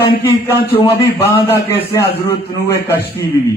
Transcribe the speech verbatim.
तहकीकां चों भी बांध आ के सिया जरूरत नूं कश्ती भी